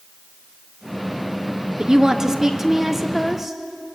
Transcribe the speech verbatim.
But you want to speak to me, I suppose?